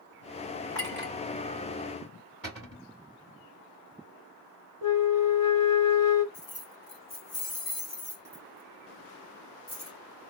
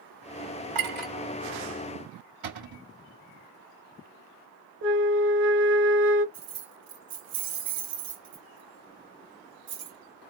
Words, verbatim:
(no speech)